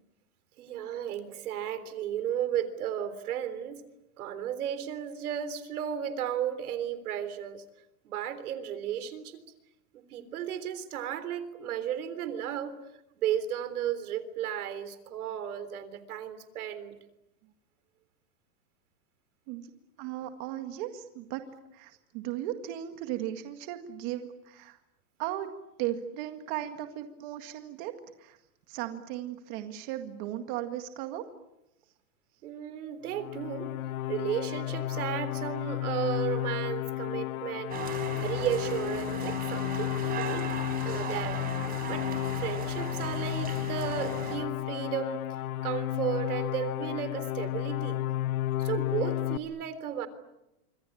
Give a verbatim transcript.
Yeah, exactly. You know, with uh, friends, conversations just flow without any pressures. But in relationships, people they just start like measuring the love based on those replies, calls, and the time spent. Y- Uh, uh, yes, but do you think relationship give a different kind of emotion depth? Something friendship don't always cover? Mm, they do. Relationships add some uh, romance, commitment, reassurance, like something deep uh, there. But friendships are like the give freedom, comfort, and there'll be like a stability. So both feel like a